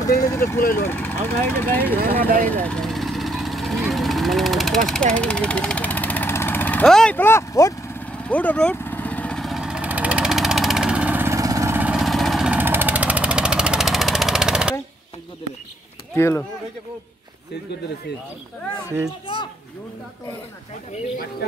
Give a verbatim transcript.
kita pulau luar. Aku dah ini dah ini. Mana dah ini? Mana swasta है ये चीज़. Hey, पला, उठ, उठ अब उठ. Kilo. Seज कर दे सेज. सेज.